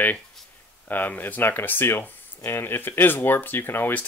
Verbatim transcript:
um, it's not going to seal. And if it is warped, you can always